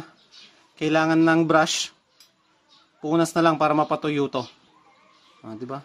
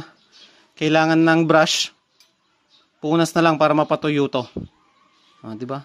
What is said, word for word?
kailangan ng brush, punas na lang para mapatuyo to. Ah, di ba?